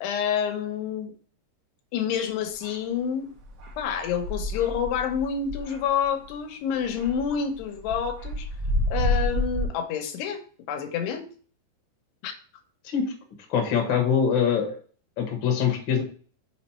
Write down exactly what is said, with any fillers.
Um, e mesmo assim, pá, ele conseguiu roubar muitos votos, mas muitos votos um, ao P S D, basicamente. Sim, porque, porque ao fim e ao cabo a, a população portuguesa